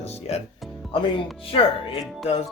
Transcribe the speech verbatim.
just yet. I mean, sure, it does